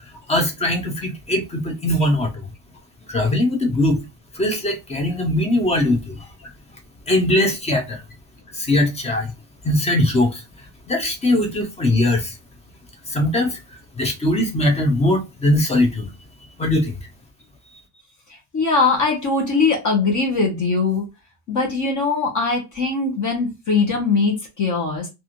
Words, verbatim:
us trying to fit eight people in one auto. Traveling with a group feels like carrying a mini world with you. Endless chatter, shared chai, inside jokes that stay with you for years. Sometimes the stories matter more than the solitude. What do you think? Yeah, I totally agree with you. But you know, I think when freedom meets chaos,